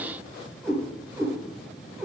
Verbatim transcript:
(no speech)